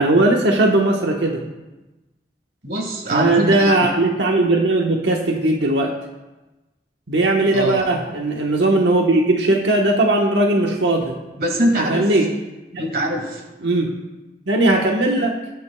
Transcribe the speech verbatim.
هو لسه شاب مصر كده. بص على آه، ده فكره. لسه عامل برنامج بودكاست جديد دلوقتي. بيعمل ايه ده اه بقى؟ الن- النظام ان هو بيجيب شركه، ده طبعا الراجل مش فاضي. بس انت عارف، فاهمني؟ انت عارف. امم تاني هكمل لك.